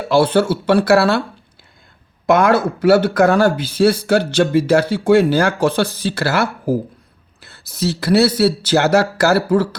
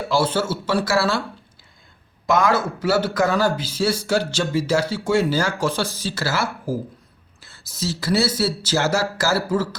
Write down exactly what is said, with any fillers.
अवसर उत्पन्न कराना, पाठ उपलब्ध कराना, विशेषकर जब विद्यार्थी कोई नया कौशल सीख रहा हो। सीखने से ज़्यादा कार्य पूर्ण